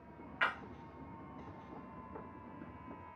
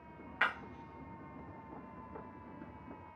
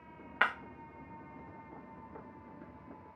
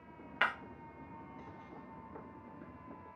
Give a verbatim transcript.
(no speech)